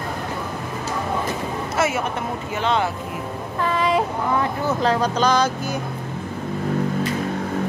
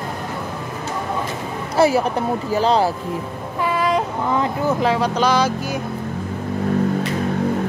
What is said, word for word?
Oh ya, ketemu dia lagi. Hai. Aduh, lewat lagi.